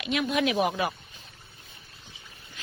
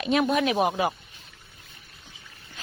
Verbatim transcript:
ยังเพิ่นได้บอกดอก